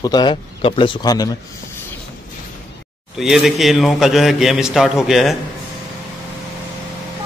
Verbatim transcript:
होता है कपड़े सुखाने में। तो ये देखिए इन लोगों का जो है गेम स्टार्ट हो गया है।